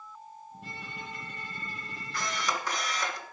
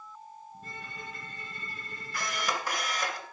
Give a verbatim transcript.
(no speech)